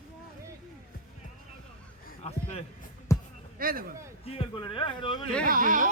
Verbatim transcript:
আস্তে এই দেখো কি এর গোলে রে এটা ওই